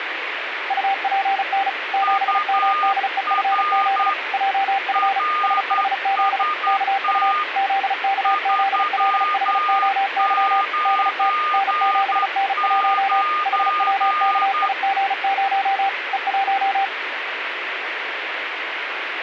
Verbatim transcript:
(no speech)